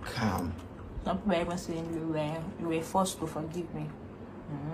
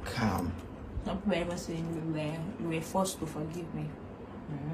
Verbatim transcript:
calm. Some people even saying you were, you were forced to forgive me. Mm-hmm.